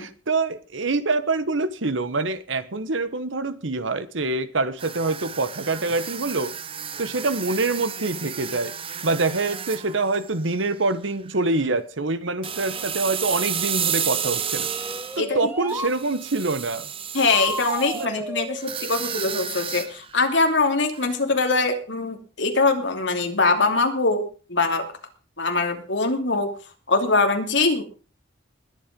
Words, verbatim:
তো এই ব্যাপারগুলো ছিল। মানে এখন যেরকম ধরো কি হয় যে কারোর সাথে হয়তো কথা কাটাকাটি হলো, তো সেটা মনের মধ্যেই থেকে যায়, বা দেখা যাচ্ছে সেটা হয়তো দিনের পর দিন চলেই যাচ্ছে, ওই মানুষটার সাথে হয়তো অনেক দিন ধরে কথা হচ্ছে না। তো এটা তখন কিন্তু সেরকম ছিল না। হ্যাঁ, এটা অনেক মানে তুমি একটা সত্যি কথা তুলে ধরছো যে আগে আমরা অনেক মানে ছোটবেলায় উম, এটা মানে বাবা মা হোক বা আমার বোন হোক অথবা মানে যেই হোক,